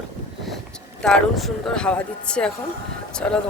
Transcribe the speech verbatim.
দারুণ সুন্দর হাওয়া দিচ্ছে এখন। চলো